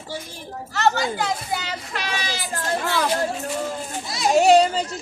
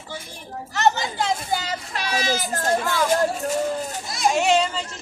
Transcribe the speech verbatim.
I want that.